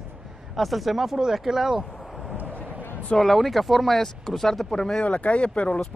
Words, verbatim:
hasta el semáforo de aquel lado. So, la única forma es cruzarte por el medio de la calle, pero los